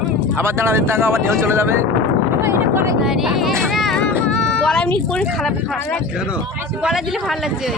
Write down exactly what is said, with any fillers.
আবার দাঁড়াবে, তাকে আবার ঢেউ চলে যাবে। গলা এমনি করে খারাপ খারাপ গলা দিলে ভালো লাগছে।